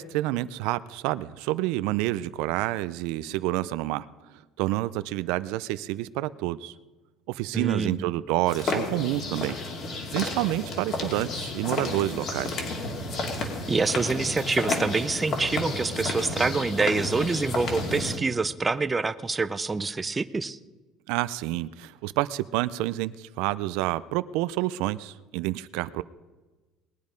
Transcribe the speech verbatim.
treinamentos rápidos, sabe? Sobre manejo de corais e segurança no mar, tornando as atividades acessíveis para todos. Oficinas Uhum. introdutórias são comuns também, principalmente para estudantes e moradores locais. E essas iniciativas também incentivam que as pessoas tragam ideias ou desenvolvam pesquisas para melhorar a conservação dos recifes? Ah, sim. Os participantes são incentivados a propor soluções, identificar